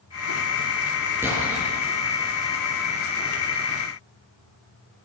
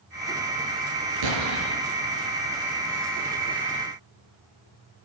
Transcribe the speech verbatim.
(no speech)